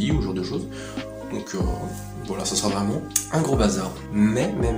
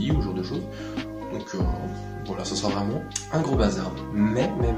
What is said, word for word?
ou ce genre de choses. Donc euh, voilà, ça sera vraiment un gros bazar. Mais, mais,